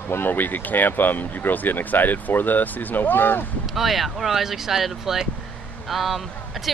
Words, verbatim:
One more week at camp. Um, you girls getting excited for the season opener? Oh yeah, we're always excited to play. Um,